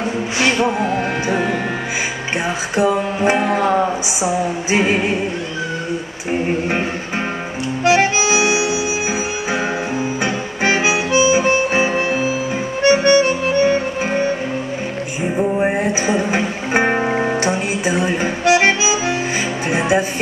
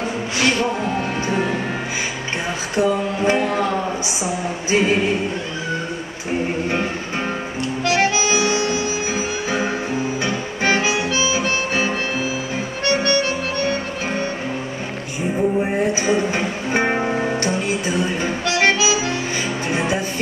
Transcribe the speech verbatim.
vivante, car comme moi sans dignité. J'ai beau être ton idole, plein d'affects.